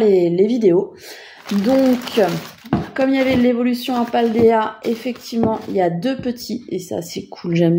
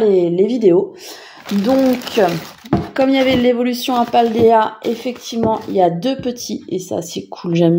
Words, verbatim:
les, les vidéos. Donc, comme il y avait l'évolution Impaldea, effectivement, il y a deux petits, et ça c'est cool, j'aime